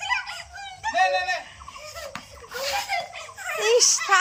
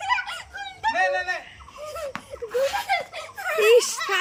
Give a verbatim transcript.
নে নে নে ইস